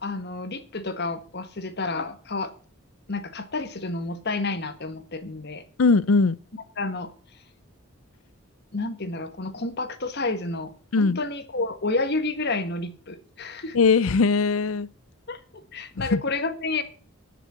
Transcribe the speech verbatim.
あの、リップとか忘れたら、かわ、なんか買ったりするのもったいないなって思ってるんで、うんうん。なんかあの、なんて言うんだろう、このコンパクトサイズの、うん。本当にこう、親指ぐらいのリップ。えー、なんかこれがね、